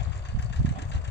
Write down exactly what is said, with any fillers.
(no speech)